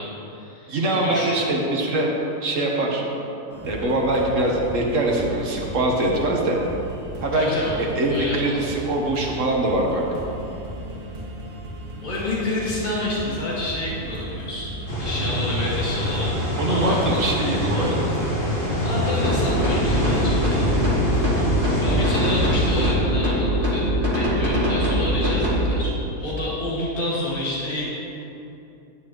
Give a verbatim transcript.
Yine ama şey, bir süre şey yapar. E, babam belki biraz bekler de sık boğaz da etmez de. Ha belki evde kredisi, o boşu falan da var bak. O evin kredisinden ama işte sadece şey kullanıyorsun. İnşallah ve inşallah. Bunu var da bir şey değil bu arada. Ha tabii aslında bu bir şey. Ben mesela işte o evden bekliyorum. Daha sonra arayacağız. O da olduktan sonra işte